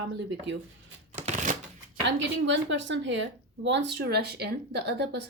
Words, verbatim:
family with you. I'm getting one person here wants to rush in, the other person